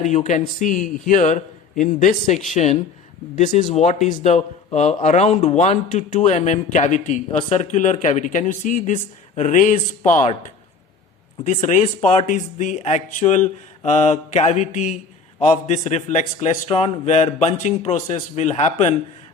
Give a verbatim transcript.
You can see here in this section, this is what is the uh, around one to two millimeters cavity, a circular cavity. Can you see this raised part? This raised part is the actual uh, cavity of this reflex klystron, where bunching process will happen